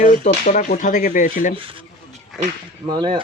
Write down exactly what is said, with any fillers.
তথ্যটা কোথা থেকে পেয়েছিলেন? মানে